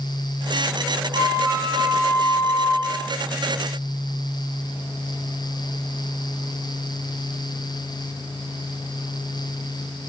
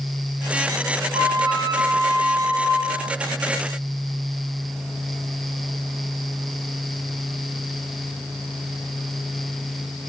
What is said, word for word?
(no speech)